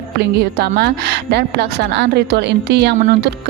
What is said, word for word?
pelinggih utama dan pelaksanaan ritual inti yang menuntut